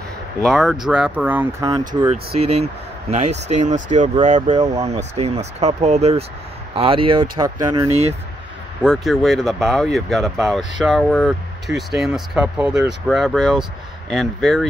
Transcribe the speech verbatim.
Large wraparound contoured seating, nice stainless steel grab rail along with stainless cup holders, audio tucked underneath. Work your way to the bow. You've got a bow shower, two stainless cup holders, grab rails, and very